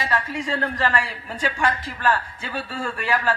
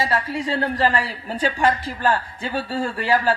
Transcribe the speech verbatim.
दाखलि जोनोम जानाय मोनसे पार्टिब्ला जेबो गोहो गैयाब्ला